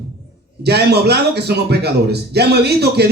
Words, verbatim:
Ya hemos hablado que somos pecadores. Ya hemos visto que